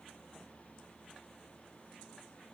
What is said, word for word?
(no speech)